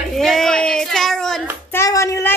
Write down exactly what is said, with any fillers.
Hey, Tyrone, Tyrone, you like